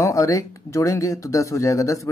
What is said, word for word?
और एक जोड़ेंगे तो दस हो जाएगा। दस